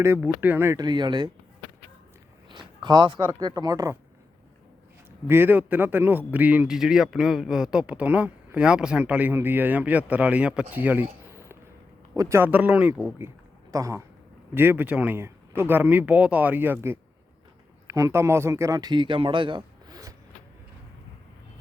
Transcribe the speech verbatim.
ਜਿਹੜੇ ਬੂਟੇ ਆ ਨਾ ਇਟਲੀ ਵਾਲੇ, ਖਾਸ ਕਰਕੇ ਟਮਾਟਰ ਵੀ ਇਹਦੇ ਉੱਤੇ ਨਾ ਤੈਨੂੰ ਗ੍ਰੀਨ ਜੀ ਜਿਹੜੀ ਆਪਣੀ ਧੁੱਪ ਤੋਂ ਨਾ ਪੰਜਾਹ ਪ੍ਰਸੈਂਟ ਵਾਲੀ ਹੁੰਦੀ ਹੈ ਜਾਂ ਪਝੱਤਰ ਵਾਲੀ ਜਾਂ ਪੱਚੀ ਵਾਲੀ, ਉਹ ਚਾਦਰ ਲਾਉਣੀ ਪਊਗੀ ਤਾਂ ਹਾਂ ਜੇ ਬਚਾਉਣੀ ਹੈ। ਕਿਉਂ ਗਰਮੀ ਬਹੁਤ ਆ ਰਹੀ ਹੈ ਅੱਗੇ। ਹੁਣ ਤਾਂ ਮੌਸਮ ਕਿਹੜਾ ਠੀਕ ਹੈ ਮਾੜਾ ਜਿਹਾ,